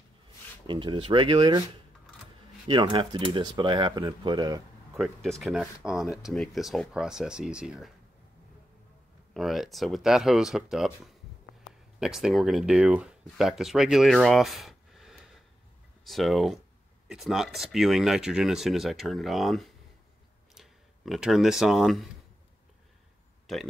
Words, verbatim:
into this regulator. You don't have to do this, but I happen to put a quick disconnect on it to make this whole process easier. Alright, so with that hose hooked up, next thing we're going to do is back this regulator off so it's not spewing nitrogen as soon as I turn it on. I'm going to turn this on, tighten